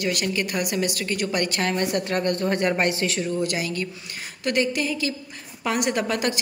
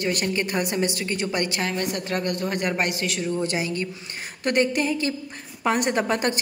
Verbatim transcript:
Graduation के third semester की जो परीक्षाएं वह सत्रह अगस्त दो हज़ार बाईस से शुरू हो जाएंगी। तो देखते हैं कि पाँच सितंबर तक